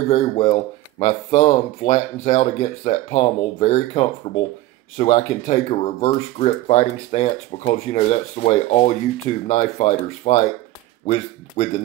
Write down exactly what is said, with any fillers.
very well. My thumb flattens out against that pommel, very comfortable, so I can take a reverse grip fighting stance because, you know, that's the way all YouTube knife fighters fight, with, with the